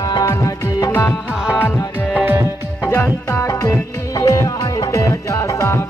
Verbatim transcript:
जी महान रे जनता के लिए है तेजस्वी।